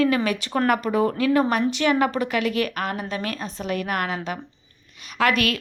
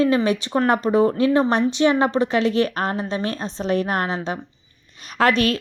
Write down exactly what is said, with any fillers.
నిన్ను మెచ్చుకున్నప్పుడు, నిన్ను మంచి అన్నప్పుడు కలిగే ఆనందమే అసలైన ఆనందం. అది